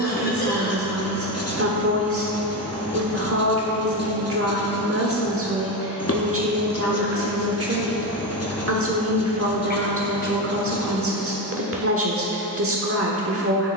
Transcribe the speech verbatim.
It's advertised that boys with the hard reasoning drive mercilessly in achieving their maximum of truth, and serenely follow the high mental consequences of the pleasures described beforehand.